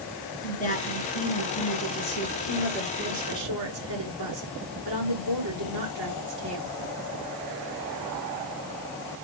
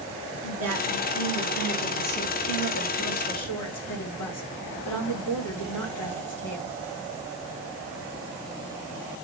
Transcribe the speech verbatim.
That female image came up and finished the short, splendid bust, but on his border did not drag its tail.